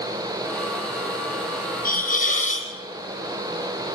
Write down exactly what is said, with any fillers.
(no speech)